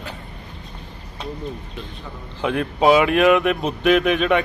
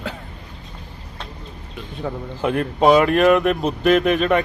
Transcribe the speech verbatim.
ਹਜੇ ਪਾਣੀਆਂ ਦੇ ਮੁੱਦੇ ਤੇ ਜਿਹੜਾ